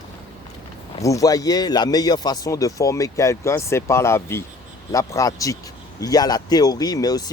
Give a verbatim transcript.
Vous voyez, la meilleure façon de former quelqu'un, c'est par la vie, la pratique. Il y a la théorie, mais aussi